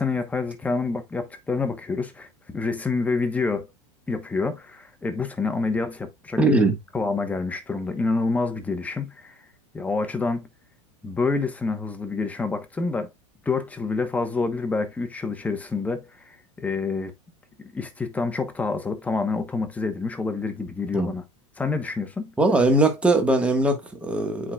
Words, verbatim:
Hani yapay zekanın bak yaptıklarına bakıyoruz. Resim ve video yapıyor. E, bu sene ameliyat yapacak kıvama gelmiş durumda. İnanılmaz bir gelişim. Ya o açıdan böylesine hızlı bir gelişime baktığımda dört yıl bile fazla olabilir. Belki üç yıl içerisinde e, istihdam çok daha azalıp tamamen otomatize edilmiş olabilir gibi geliyor Hı. bana. Sen ne düşünüyorsun? Valla emlakta ben emlak